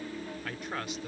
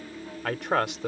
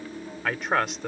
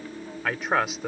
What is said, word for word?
I trust